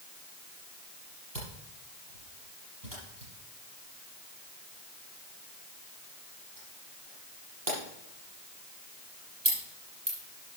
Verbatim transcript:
(no speech)